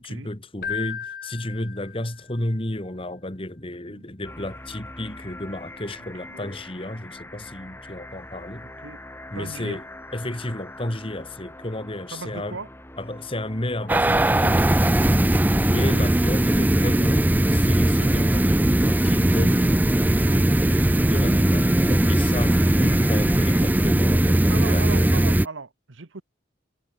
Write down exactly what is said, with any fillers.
Tu peux trouver, si tu veux de la gastronomie, on a, on va dire, des, des des plats typiques de Marrakech comme la tangia. Je ne sais pas si tu entends parler. Ok. Mais Tangier. c'est effectivement tangia, c'est comment dire, À c'est base de un, quoi? à ba- c'est un mets à base de viande. Et la viande, elle est vraiment, c'est c'est comment dire, qui donne le, le goût de l'animal. Donc ils savent prendre exactement la bonne température. Alors, alors, j'ai posé.